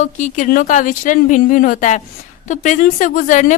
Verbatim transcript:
की किरणों का विचलन भिन्न भिन्न होता है। तो प्रिज्म से गुजरने